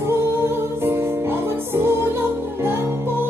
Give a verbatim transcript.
Puso, bawat sulok ng